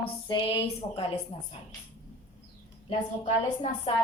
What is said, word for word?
seis vocales nasales. Las vocales nasales